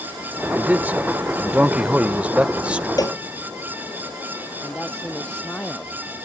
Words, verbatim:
He did so, and Don Quixote was left with the spell. And that's when he smiled.